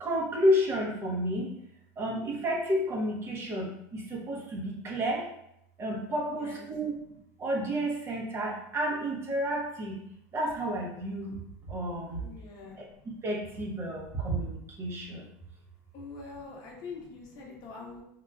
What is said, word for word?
Conclusion for me, um, effective communication is supposed to be clear, um, purposeful, audience centered, and interactive. That's how I view um, Yeah. effective uh, communication. Well, I think you said it all. I will